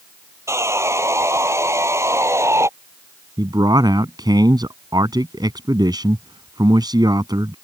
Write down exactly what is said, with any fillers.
He brought out Kane's Arctic expedition, from which the author